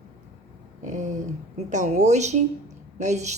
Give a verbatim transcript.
É, então, hoje nós